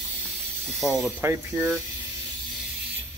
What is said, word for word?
You follow the pipe here.